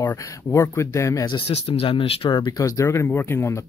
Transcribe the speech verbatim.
or work with them as a systems administrator, because they're going to be working on the